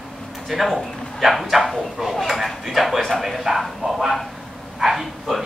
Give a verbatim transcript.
เช่นถ้าผมอยากรู้จักโฮมโปรใช่ไหมหรือจากบริษัทอะไรก็ตามผมบอกว่าอาทิตย์ส่วน